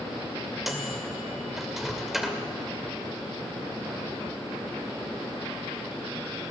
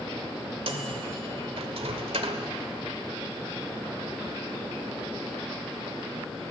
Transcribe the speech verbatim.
(no speech)